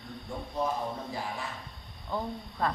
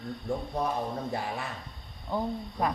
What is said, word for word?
หลวงพ่อเอาน้ำยาล้างโอ้ค่ะ